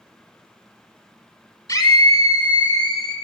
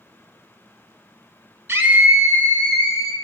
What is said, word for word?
(no speech)